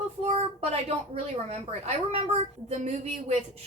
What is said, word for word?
before, but I don't really remember it. I remember the movie with